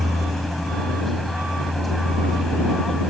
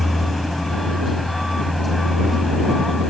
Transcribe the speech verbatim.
(no speech)